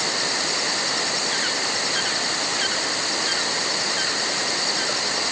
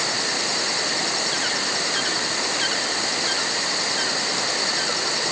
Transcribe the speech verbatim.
(no speech)